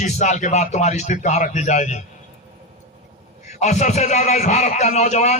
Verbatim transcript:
तीस साल के बाद तुम्हारी स्थिति कहां रखी जाएगी। और सबसे ज्यादा इस भारत का नौजवान